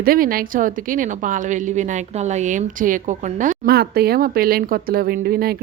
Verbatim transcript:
అయితే వినాయక చవితికి నేను పాలవెల్లి వినాయకుడు అలా ఏం చేయకోకుండా మా అత్తయ్య మా పెళ్ళైన కొత్తలో వెండి వినాయకుడు